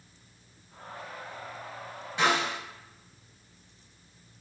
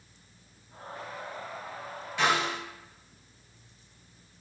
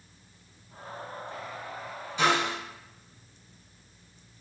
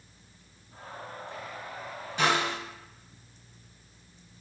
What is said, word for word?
(no speech)